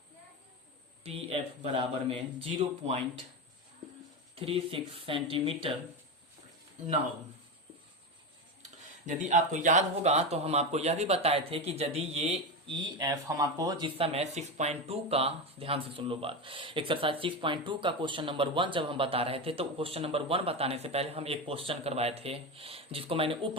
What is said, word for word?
P F बराबर में zero point three six centimetre. Now यदि आपको याद होगा तो हम आपको यह भी बताए थे कि यदि ये ई एफ हम आपको जिस समय सिक्स पॉइंट टू का, ध्यान से सुन लो बात, एक्सरसाइज सिक्स पॉइंट टू का क्वेश्चन नंबर वन जब हम बता रहे थे तो क्वेश्चन नंबर वन बताने से पहले हम एक क्वेश्चन करवाए थे जिसको मैंने उप